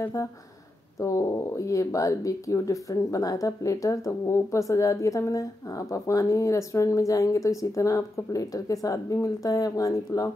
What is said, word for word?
था। तो ये बारबेक्यू डिफरेंट बनाया था प्लेटर, तो वो ऊपर सजा दिया था मैंने। आप अफगानी रेस्टोरेंट में जाएंगे तो इसी तरह आपको प्लेटर के साथ भी मिलता है अफगानी पुलाव।